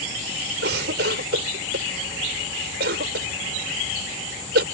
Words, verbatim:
(no speech)